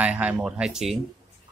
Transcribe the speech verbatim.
hai hai một hai chín.